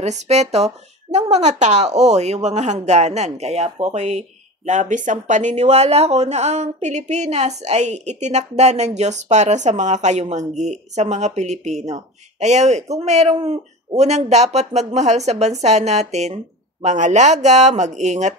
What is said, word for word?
respeto ng mga tao, yung mga hangganan. Kaya po ako'y labis ang paniniwala ko na ang Pilipinas ay itinakda ng Diyos para sa mga kayumanggi, sa mga Pilipino. Kaya kung merong unang dapat magmahal sa bansa natin, mangalaga, mag-ingat